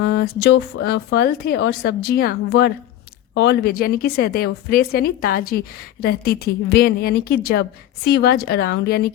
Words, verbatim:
जो फल थे और सब्जियां वर ऑलवेज यानी कि सदैव, फ्रेश यानी ताज़ी रहती थी, वेन यानी कि जब, सी वाज अराउंड यानी